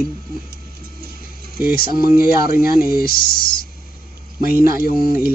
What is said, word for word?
is ang mangyayari niyan is mahina yung ilaw.